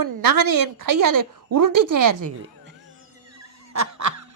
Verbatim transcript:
நானே என் கையால் உருட்டி தயார் செய்கிறேன்.